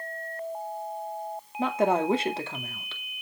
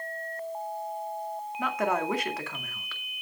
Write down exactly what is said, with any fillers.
Not that I wish it to come out.